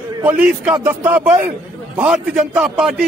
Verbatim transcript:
police का दस्ता बल भारतीय जनता पार्टी